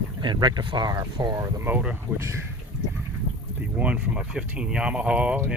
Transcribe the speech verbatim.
and rectifier for the motor, which the one from a fifteen Yamaha